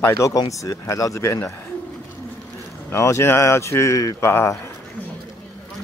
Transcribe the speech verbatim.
百多公尺来到这边的，然后现在要去把